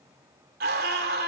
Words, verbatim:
(no speech)